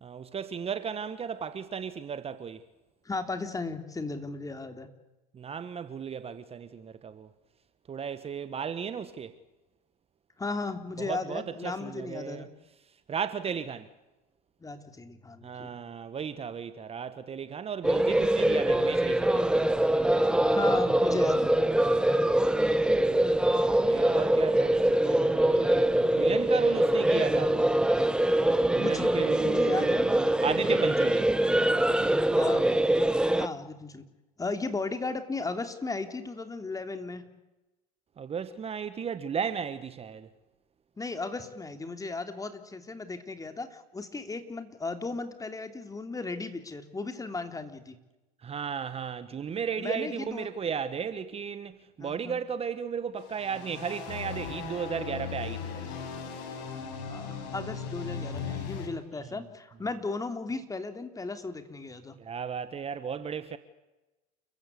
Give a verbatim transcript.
आ, उसका सिंगर का नाम क्या था? पाकिस्तानी सिंगर था कोई। हाँ पाकिस्तानी सिंगर का मुझे याद है, नाम मैं भूल गया पाकिस्तानी सिंगर का। वो थोड़ा ऐसे बाल नहीं है ना उसके। हाँ हाँ मुझे याद है, बहुत अच्छा नाम मुझे नहीं याद है। राहत फतेह अली खान। राहत फतेह अली खान, हाँ वही था वही था राहत फतेह अली खान। और म्यूजिक किसने दिया था? मुझे याद है। विलन का रोल उसने किया था, आदित्य पंचोली। ये बॉडीगार्ड अपनी अगस्त में आई थी दो हज़ार ग्यारह में। अगस्त में आई थी या जुलाई में आई थी शायद? नहीं अगस्त में आई थी, मुझे याद है बहुत अच्छे से, मैं देखने गया था। उसके एक मंथ दो मंथ पहले आई थी जून में रेडी पिक्चर, वो भी सलमान खान की थी। हाँ हाँ जून में रेडी आई थी वो मेरे को याद है, लेकिन बॉडीगार्ड कब आई थी वो मेरे को पक्का याद नहीं है। खाली इतना याद है ईद दो हज़ार ग्यारह पे आई थी, अगस्त दो हज़ार ग्यारह में आई थी मुझे लगता है ऐसा। मैं दोनों मूवीज पहले दिन पहला शो देखने गया था। क्या बात है यार, बहुत बड़े